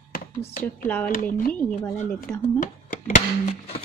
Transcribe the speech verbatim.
दूसरा फ्लावर लेंगे, ये वाला लेता हूँ मैं।